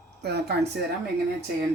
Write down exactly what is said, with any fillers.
കാണിച്ചു തരാം എങ്ങനെയാണ് ചെയ്യേണ്ടത്.